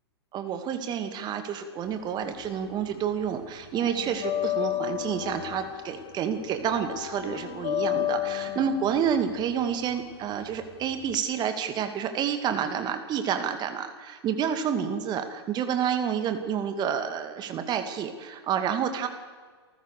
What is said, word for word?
呃，我会建议他就是国内国外的智能工具都用，因为确实不同的环境下，它给给你给到你的策略是不一样的。那么国内呢，你可以用一些呃，就是 A、B、C 来取代，比如说 A 干嘛干嘛，B 干嘛干嘛，你不要说名字，你就跟他用一个用一个什么代替，啊，然后他